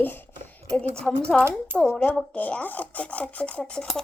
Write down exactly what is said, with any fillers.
여기 점선 또 오려볼게요. 싹둑싹둑싹둑싹.